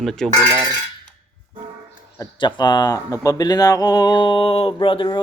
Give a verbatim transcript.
tubular. At saka nagpabili na ako, brother.